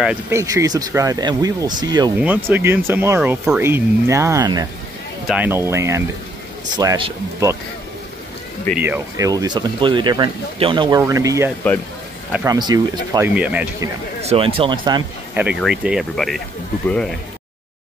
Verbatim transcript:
Guys, make sure you subscribe, and we will see you once again tomorrow for a non-Dinoland slash book video. It will be something completely different. Don't know where we're going to be yet, but I promise you it's probably going to be at Magic Kingdom. So until next time, have a great day, everybody. Bye-bye.